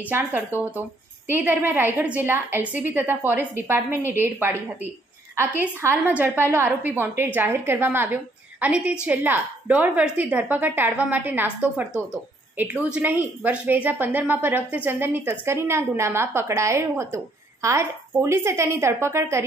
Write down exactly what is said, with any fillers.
વેચાણ કરતો હતો તે દરમિયાન રાયગઢ જિલ્લા એલસીબી તથા ફોરેસ્ટ ડિપાર્ટમેન્ટની રેડ પાડી હતી। આ કેસ હાલમાં ઝડપાયેલો આરોપી વોન્ટેડ જાહેર કરવામાં આવ્યો અને તે છેલ્લા દોઢ વર્ષથી ધરપકડ ટાળવા માટે નાસ્તો ફરતો હતો। એટલું જ નહીં, વર્ષ બે હજાર પંદરમાં પણ રક્તચંદનની તસ્કરીના ગુનામાં પકડાયેલો હતો। હાલ પોલીસે તેની ધરપકડ કરી